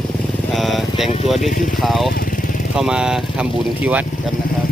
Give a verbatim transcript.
แต่งตัวด้วยชุดขาวเข้ามาทำบุญที่วัดกันนะครับ